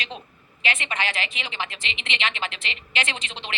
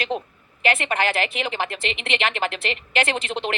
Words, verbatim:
को कैसे पढ़ाया जाए, खेलों के माध्यम से, इंद्रिय ज्ञान के माध्यम से कैसे वो चीजों को तोड़े।